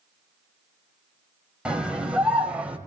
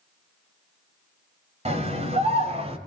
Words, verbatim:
(no speech)